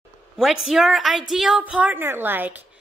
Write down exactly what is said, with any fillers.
What's your ideal partner like?